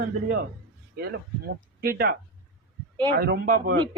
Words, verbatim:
வந்துலையோ இதுல முட்டிட்டா அது ரொம்ப